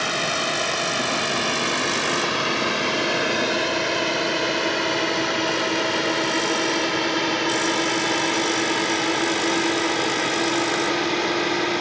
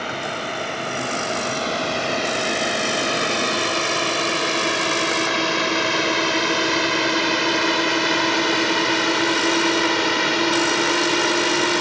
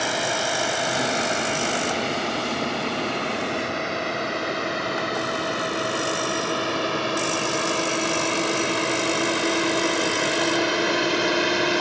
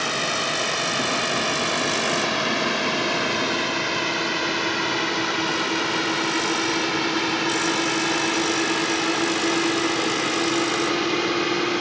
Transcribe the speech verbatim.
(no speech)